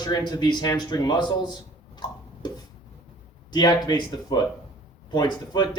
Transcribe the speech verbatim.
into these hamstring muscles, deactivates the foot, points the foot